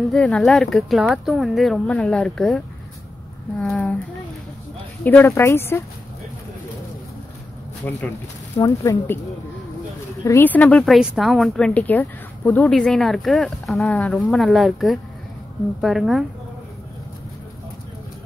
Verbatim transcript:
வந்து நல்லா இருக்குது, கிளாத்தும் வந்து ரொம்ப நல்லா இருக்குது. இதோட price one twenty reasonable price தான். ஒன் டுவெண்ட்டிக்கு புது டிசைனாக இருக்குது, ஆனால் ரொம்ப நல்லா இருக்குது. பாருங்கள்,